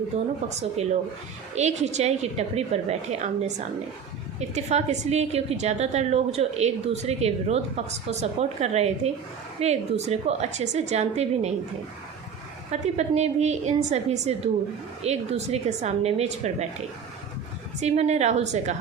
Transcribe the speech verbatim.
दोनों पक्षों के लोग एक ही चाय की टपरी पर बैठे आमने सामने। इत्तेफाक इसलिए क्योंकि ज़्यादातर लोग जो एक दूसरे के विरोध पक्ष को सपोर्ट कर रहे थे वे एक दूसरे को अच्छे से जानते भी नहीं थे। पति पत्नी भी इन सभी से दूर एक दूसरे के सामने मेज पर बैठे। सीमा ने राहुल से कहा,